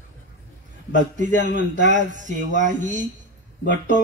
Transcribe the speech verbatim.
भक्तिजन म्हणतात सेवा ही गट्टो